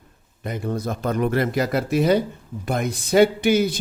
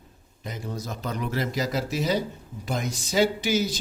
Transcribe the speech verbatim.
Diagonals of parallelogram क्या करती है? Bisect each